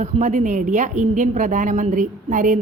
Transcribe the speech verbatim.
ബഹുമതി നേടിയ ഇന്ത്യൻ പ്രധാനമന്ത്രി നരേന്ദ്ര